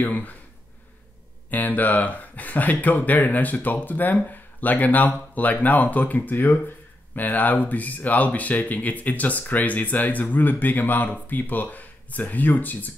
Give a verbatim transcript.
and uh, I go there and I should talk to them like now, like now I'm talking to you, man, I would be, I'll be shaking. It's it's just crazy. It's a it's a really big amount of people. It's a huge, it's a